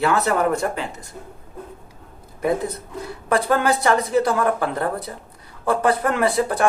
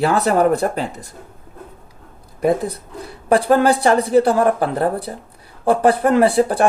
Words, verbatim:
यहाँ से हमारा बचा पैंतीस पैंतीस पचपन में से चालीस गए तो हमारा पंद्रह बचा, और पचपन में से पचास